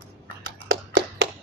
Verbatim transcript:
(no speech)